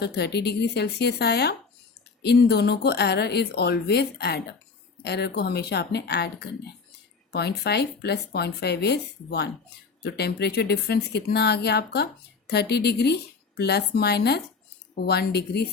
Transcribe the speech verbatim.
तो thirty degree Celsius आया। इन दोनों को error is always add up, error को हमेशा आपने ऐड करना है। Point five plus point five is one, तो टेम्परेचर डिफरेंस कितना आ गया आपका, thirty degree plus minus one degree